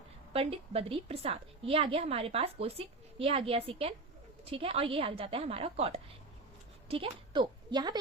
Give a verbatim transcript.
पंडित बद्री प्रसाद, ये आ गया हमारे पास कोशिक, ये आ गया सिकन, ठीक है, और ये आ जाता है हमारा कॉट, ठीक है। तो यहाँ पे